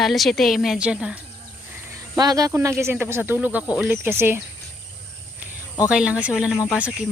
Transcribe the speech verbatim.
Alas siyete trenta na. Maaga ako nagising tapos natulog ako ulit kasi okay lang kasi wala namang pasok yung